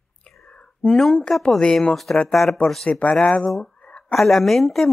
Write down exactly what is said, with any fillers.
Nunca podemos tratar por separado a la mente